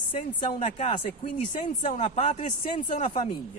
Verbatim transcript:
senza una casa e quindi senza una patria e senza una famiglia.